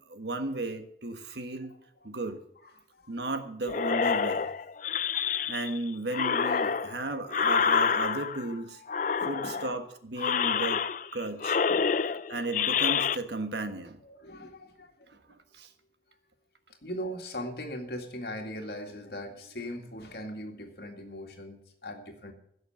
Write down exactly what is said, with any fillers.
one way to feel good, not the only way. And when we have uh, uh, other tools, food stops being the crutch and it becomes the companion. You know, something interesting I realize is that same food can give different emotions at different